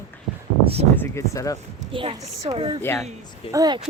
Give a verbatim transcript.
Is it good setup? Yeah, sort of. Yeah. Okay.